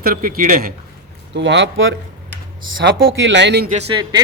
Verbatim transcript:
तरफ के कीड़े हैं तो वहाँ पर सांपों की लाइनिंग जैसे